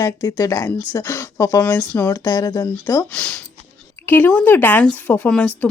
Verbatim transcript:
ಆಗ್ತಿತ್ತು dance performance ನೋಡ್ತಾ ಇರೋದಂತೂ. ಕೆಲವೊಂದು ಡ್ಯಾನ್ಸ್ ಪರ್ಫಾರ್ಮೆನ್ಸ್